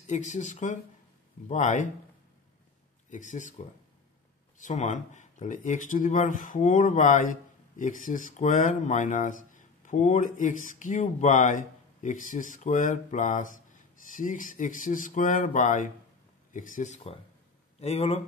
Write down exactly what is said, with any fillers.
x square by x square সমান তাহলে x to the power four by x square minus four x cube by x square plus six x square by x square এই হলো